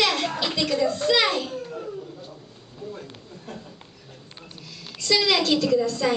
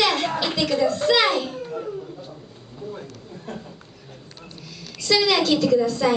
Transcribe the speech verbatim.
Inteください。それでは聴いてください。